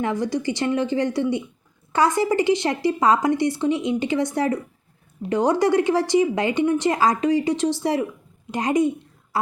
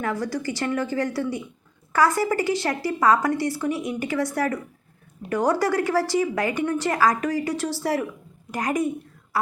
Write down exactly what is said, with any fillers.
నవ్వుతూ కిచెన్లోకి వెళ్తుంది. కాసేపటికి శక్తి పాపని తీసుకుని ఇంటికి వస్తాడు. డోర్ దగ్గరికి వచ్చి బయటి నుంచే అటు ఇటు చూస్తారు. డాడీ,